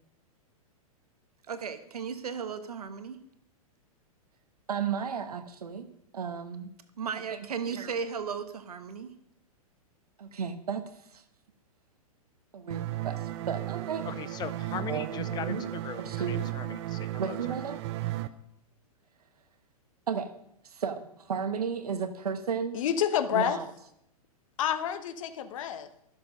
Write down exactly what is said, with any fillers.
Okay, can you say hello to Harmony? I'm Maya, actually. Um, Maya, can you say hello to Harmony? Okay, that's a weird request, but okay. Okay, so Harmony um, just got into the room. Her name's Harmony. Say hello to her. Okay, so Harmony is a person. You took a breath? That... I heard you take a breath.